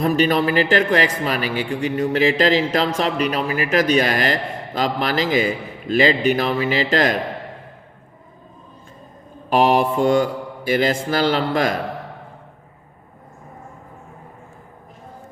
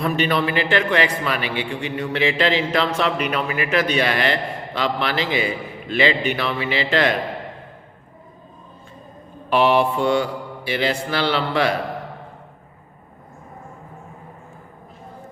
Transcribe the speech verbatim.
हम डिनोमिनेटर को x मानेंगे क्योंकि numerator in terms of denominator दिया है, तो आप मानेंगे late denominator of a rational number